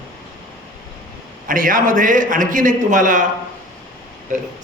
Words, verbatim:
आणि यामध्ये आणखीन एक तुम्हाला